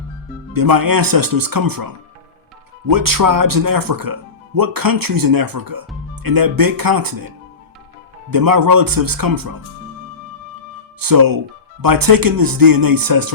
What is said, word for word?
did my ancestors come from? What tribes in Africa? What countries in Africa, in that big continent, did my relatives come from? So by taking this D N A test